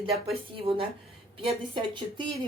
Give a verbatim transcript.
для посіву на п'ятдесят чотири,